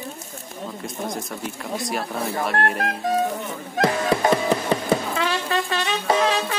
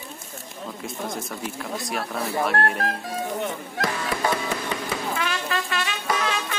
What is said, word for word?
और किस तरह से सभी कलश यात्रा में भाग ले रहे हैं।